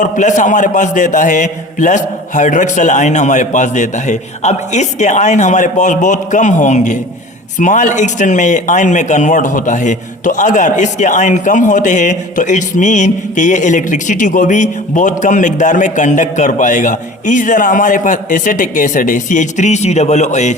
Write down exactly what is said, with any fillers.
और प्लस हमारे पास देता है प्लस हाइड्रोक्सिल आयन हमारे पास देता है। अब इसके आयन हमारे पास बहुत कम होंगे, स्मॉल एक्सटेंट में आयन में कन्वर्ट होता है। तो अगर इसके आयन कम होते हैं तो इट्स मीन कि ये इलेक्ट्रिसिटी को भी बहुत कम मिकदार में कंडक्ट कर पाएगा। इस तरह हमारे पास एसिटिक एसिड है C H three C double O H,